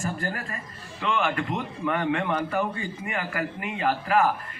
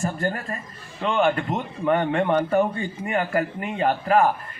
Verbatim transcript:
सब जन्नत है। तो अद्भुत, मैं मैं मानता हूँ कि इतनी अकल्पनीय यात्रा